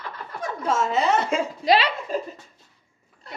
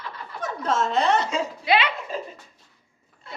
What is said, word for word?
What the hell?